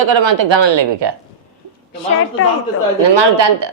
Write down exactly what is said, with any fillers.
করে মানুষ জানার লেগে কে মানুষ জানতে